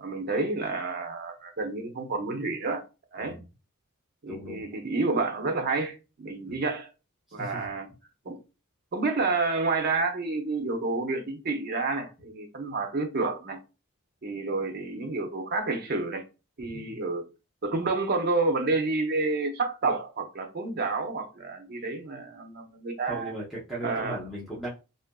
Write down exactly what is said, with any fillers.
mà mình thấy là gần như không còn nguyên thủy nữa. Đấy. Thì, thì, thì ý của bạn rất là hay, mình ghi nhận. Và không, không biết là ngoài ra thì, thì yếu tố địa chính trị ra này, thì văn hóa tư tưởng này, thì rồi thì những yếu tố khác lịch sử này, thì ở ở Trung Đông còn có vấn đề gì về sắc tộc hoặc là tôn giáo hoặc là gì đấy mà, mà người ta không, nhưng mà cái, cái, cái à, mình cũng đang